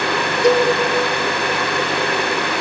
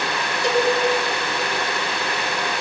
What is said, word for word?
(no speech)